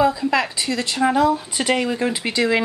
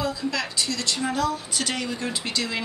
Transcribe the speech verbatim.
Welcome back to the channel. Today we're going to be doing